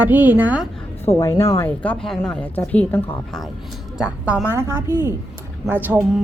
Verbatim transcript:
พี่นะสวยหน่อยก็แพงหน่อยจ้ะพี่ต้องขออภัยจ้ะต่อมานะคะพี่มาชม